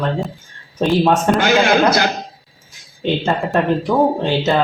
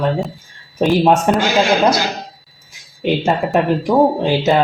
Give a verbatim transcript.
লাগে। তো এই মাঝখানে টাকাটা এই টাকাটা কিন্তু এটা